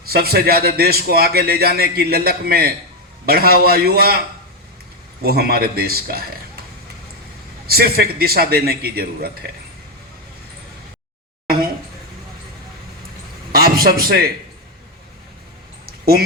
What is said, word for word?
सबसे ज़्यादा देश को आगे ले जाने की ललक में बढ़ा हुआ युवा वो हमारे देश का है। सिर्फ एक दिशा देने की जरूरत है। हूं आप सबसे